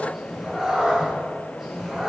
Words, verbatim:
(no speech)